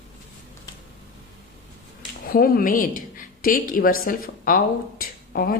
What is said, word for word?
Homemade. Take yourself out on